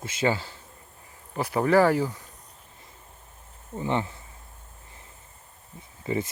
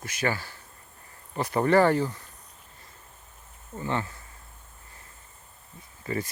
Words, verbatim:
куща оставляю. Вона перед